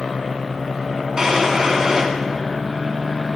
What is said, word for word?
(no speech)